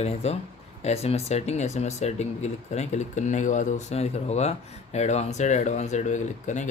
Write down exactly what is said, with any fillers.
करें तो SMS setting SMS setting पे क्लिक करें। क्लिक करने के बाद उसमें दिख रहा होगा एडवांसेड एडवांसेड पे क्लिक करें।